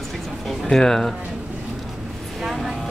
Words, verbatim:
Ja.